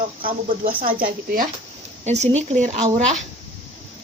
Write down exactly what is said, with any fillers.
kamu berdua saja gitu ya. Dan sini clear aura